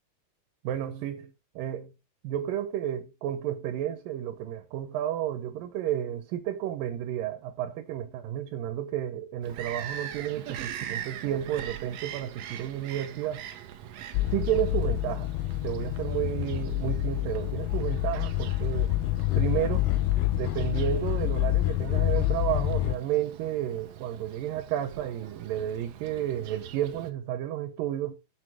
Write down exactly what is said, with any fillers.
Bueno, sí, eh, yo creo que con tu experiencia y lo que me has contado, yo creo que sí te convendría, aparte que me estás mencionando que en el trabajo no tienes el suficiente tiempo de repente para asistir a una universidad. Sí tiene sus ventajas, te voy a ser muy, muy sincero, tiene sus ventajas porque primero, dependiendo del horario que tengas en el trabajo, realmente cuando llegues a casa y le dediques el tiempo necesario a los estudios,